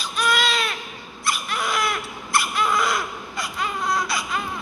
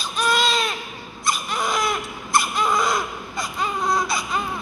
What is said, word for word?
(no speech)